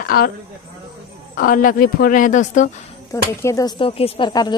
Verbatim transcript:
और और लकड़ी फोड़ रहे हैं दोस्तों। तो देखिए दोस्तों किस प्रकार